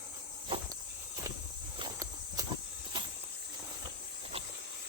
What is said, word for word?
(no speech)